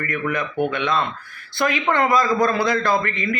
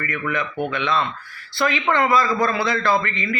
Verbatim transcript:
வீடியோக்குள்ளே போகலாம். ஸோ இப்போ நம்ம பார்க்க போகிற முதல் டாபிக் இந்திய